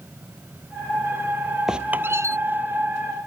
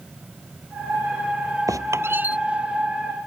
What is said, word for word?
(no speech)